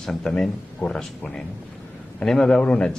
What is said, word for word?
l'assentament corresponent. Anem a veure un exemple.